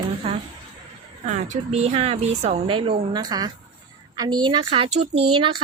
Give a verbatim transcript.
นะคะอ่าชุด บี ห้า บี สอง ได้ลงนะคะอันนี้นะคะชุดนี้นะคะ